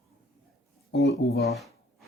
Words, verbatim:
all over